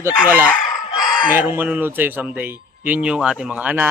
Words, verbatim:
at wala, merong manunod sa'yo someday. Yun yung ating mga anak,